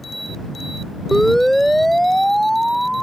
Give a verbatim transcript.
(no speech)